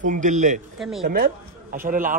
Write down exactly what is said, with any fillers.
الحمد لله تمام تمام عشان العربيه